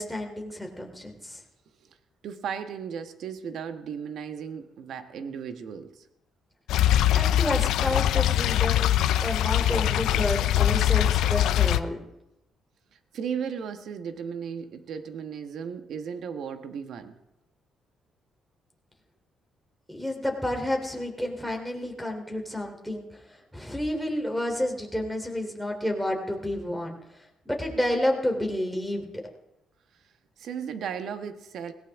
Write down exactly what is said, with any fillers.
understanding circumstance. To fight injustice without demonizing va- individuals. And to aspire to freedom for not only for ourselves but for all. Free will versus determina- determinism isn't a war to be won. Yes, the perhaps we can finally conclude something. Free will versus determinism is not a war to be won, but a dialogue to be lived. Since the dialogue itself